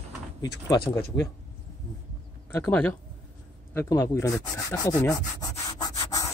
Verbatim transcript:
이쪽도 마찬가지고요. 깔끔하죠? 깔끔하고 이런 데 다 닦아보면